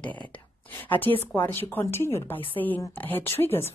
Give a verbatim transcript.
dead. Hattie Squad, she continued by saying her triggers